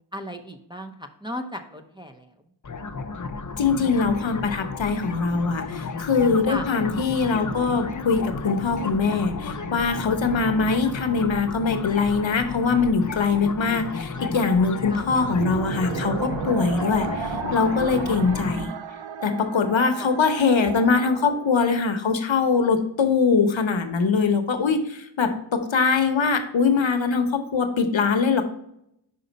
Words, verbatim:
อะไรอีกบ้างคะนอกจากรถแห่แล้วจริงๆแล้วความประทับใจของเราอะคือด้วยค่ะความที่เราก็คุยกับคุณพ่อคุณแม่ว่าเขาจะมาไหมถ้าไม่มาก็ไม่เป็นไรนะเพราะว่ามันอยู่ไกลมากๆอีกอย่างหนึ่งคุณพ่อของเราอะค่ะเขาก็ป่วยด้วยเราก็เลยเกรงใจแต่ปรากฏว่าเขาก็แห่กันมาทั้งครอบครัวเลยค่ะเขาเช่ารถตู้ขนาดนั้นเลยเราก็อุ๊ยแบบตกใจว่าอุ๊ยมากันทั้งครอบครัวปิดร้านเลยเหรอ